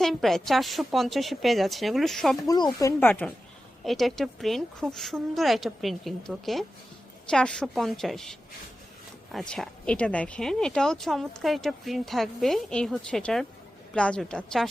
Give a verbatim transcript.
Same price চারশো পঞ্চাশে পেয়ে যাচ্ছেন। এগুলো সবগুলো ওপেন বাটন। এটা একটা প্রিন্ট, খুব সুন্দর একটা প্রিন্ট কিন্তু, ওকে চারশো পঞ্চাশ। আচ্ছা এটা দেখেন, এটাও চমৎকার একটা প্রিন্ট থাকবে। এই হচ্ছে এটার প্লাজোটা, চারশো